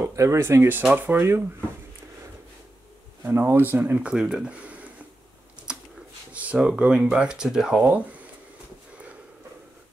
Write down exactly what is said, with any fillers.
Everything is out for you, and all is included. So going back to the hall,